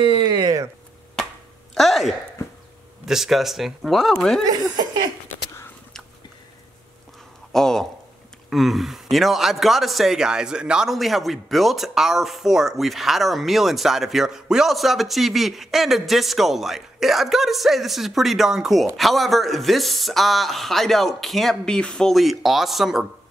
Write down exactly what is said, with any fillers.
Yeah. Hey! Disgusting. Wow, man. Oh. Mm. You know, I've got to say, guys, not only have we built our fort, we've had our meal inside of here, we also have a T V and a disco light. I've got to say, this is pretty darn cool. However, this uh, hideout can't be fully awesome or